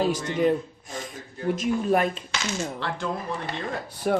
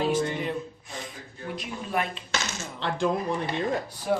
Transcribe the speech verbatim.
I used to do. Would you like to know? I don't want to hear it. So.